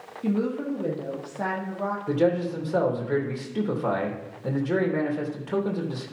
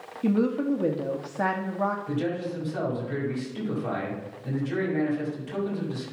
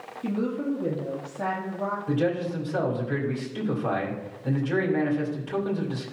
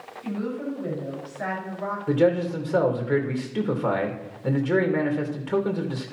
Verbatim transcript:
He moved from the window, sat in a rock. The judges themselves appeared to be stupefied, and the jury manifested tokens of disgust.